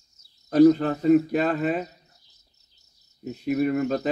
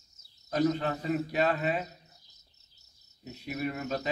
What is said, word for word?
अनुशासन क्या है, इस शिविर में बताया।